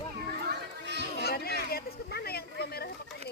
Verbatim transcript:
Di atas kemana yang tua merah apa kuning?